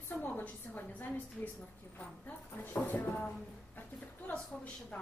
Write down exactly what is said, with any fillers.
Підсумовуючи сьогодні, замість висновків вам, так? Значить, архітектура сховища даних.